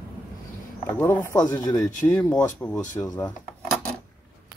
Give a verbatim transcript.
Agora eu vou fazer direitinho e mostro para vocês lá.